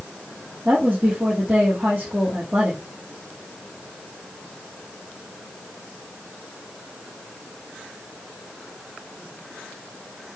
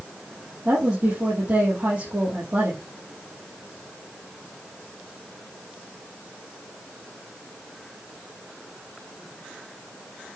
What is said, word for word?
That was before the day of high school athletics.